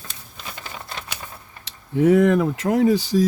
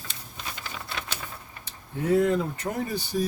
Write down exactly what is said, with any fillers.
And I'm trying to see